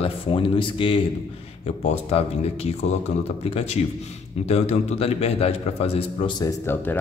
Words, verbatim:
telefone no esquerdo, eu posso estar vindo aqui colocando outro aplicativo. Então eu tenho toda a liberdade para fazer esse processo de alteração.